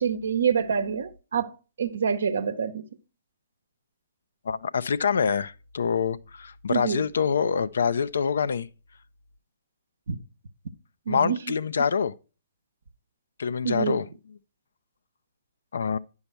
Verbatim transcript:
चलिए ये बता दिया। आप एग्जैक्ट जगह बता दीजिए। अ, अफ्रीका में है तो जी। ब्राजील तो हो ब्राजील तो होगा नहीं। माउंट नहीं। किलिमंजारो। किलिमंजारो। नहीं।